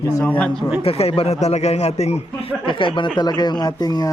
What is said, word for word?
Thank you so much. Kakaiba na talaga yung ating kakaiba na talaga yung ating uh,